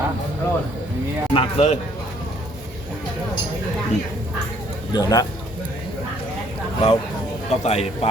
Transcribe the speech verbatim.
หนักเลยเดือดแล้วเราก็ใส่ปลา